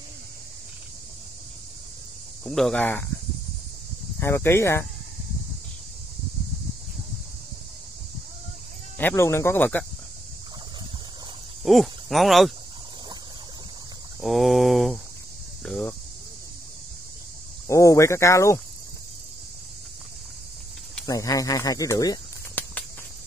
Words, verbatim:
Cũng được à, hai ba ký à. Ép luôn nên có cái bực á. U uh, ngon rồi. Ồ, được. Ồ, bê ca ca luôn. Này hai hai hai ký rưỡi.